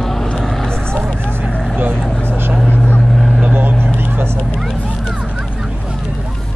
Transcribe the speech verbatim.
Ça change d'avoir un public face à nous.